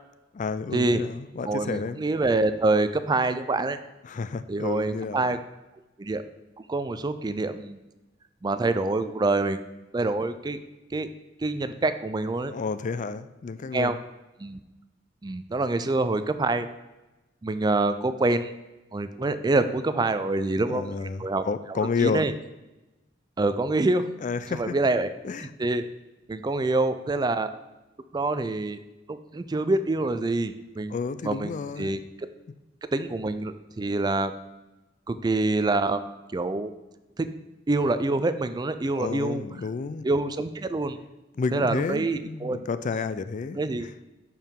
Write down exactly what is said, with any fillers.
À, ừ, vậy Thì hả? Bạn chia hồi sẻ mình đấy. cũng nghĩ về thời cấp hai giống bạn ấy, thì Ừ, hồi như cấp nào? hai kỷ niệm cũng có một số kỷ niệm mà thay đổi cuộc đời mình, thay đổi cái cái cái nhân cách của mình luôn ấy. Ồ, thế hả? Nhân cách Nghe luôn. không? Ừm, ừm, đó là ngày xưa hồi cấp hai mình, ờ, có quen hồi mới ý là cuối cấp hai rồi thì lúc đó mình Ờ, hồi học có học có lớp người chín yêu à? ấy. Ừ, có người yêu, À. sao bạn biết hay vậy? Thì mình có người yêu, thế là lúc đó thì lúc cũng chưa biết yêu là gì, mình Ừ, thì mà đúng mình rồi. thì cái cái tính của mình thì là cực kỳ là, kiểu, thích yêu là yêu hết mình luôn á, yêu là Ồ, yêu đúng. yêu sống chết luôn. Mình Thế cũng là lúc thế, đấy thì thôi con trai ai chả thế. lúc đấy thì